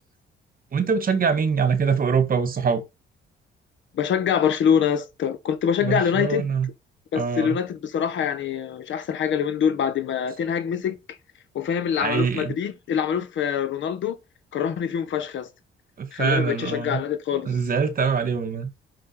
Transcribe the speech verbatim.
وانت بتشجع مين على كده في اوروبا والصحاب؟ بشجع برشلونة يا اسطى، كنت بشجع اليونايتد. برشلونة. بس اه. اليونايتد بصراحة يعني مش أحسن حاجة اليومين دول بعد ما تنهاج مسك. وفاهم اللي عملوه في حقيقي. مدريد، اللي عملوه في رونالدو. كرهني فيهم فشخ يا اسطى. خلاني فعلا مبقتش أشجع اه. اليونايتد خالص. زعلت قوي عليهم.